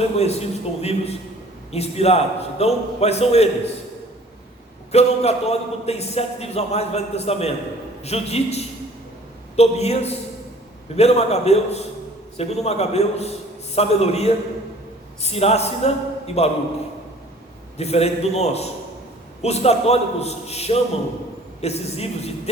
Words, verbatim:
reconhecidos como livros inspirados. Então, quais são eles? O cânon católico tem sete livros a mais do Velho Testamento: Judite, Tobias, primeiro Macabeus, segundo Macabeus, Sabedoria, Sirácida e Baruque, diferente do nosso. Os católicos chamam esses livros de